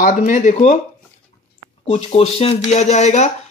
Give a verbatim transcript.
बाद में देखो कुछ क्वेश्चन दिया जाएगा